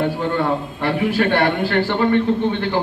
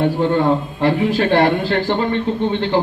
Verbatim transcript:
त्याचबरोबर अर्जुन शेट आहे, अर्जुन शेटचं पण मी खूप खूप इथे